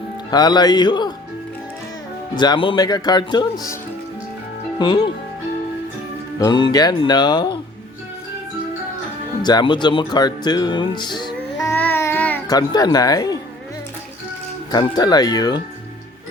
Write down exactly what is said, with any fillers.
Hala, hijo? Jamu mega cartoons? Hmm? Enggak, no. Jamu-jamu cartoons. Kanta, Nay? Kanta lah, you.